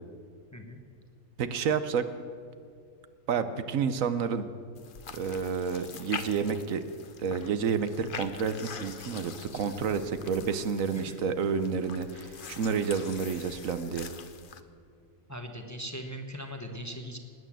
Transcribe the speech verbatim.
Hı hı. Peki şey yapsak, baya bütün insanların e, yiyeceği yemek ye- e, yiyeceği yemekleri kontrol etmek mümkün mü acaba? Kontrol etsek böyle besinlerini işte öğünlerini şunları yiyeceğiz bunları yiyeceğiz falan diye. Abi dediğin şey mümkün ama dediğin şey hiç